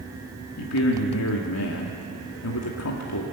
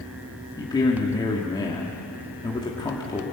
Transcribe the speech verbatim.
You're dealing with an married man, and with a comfortable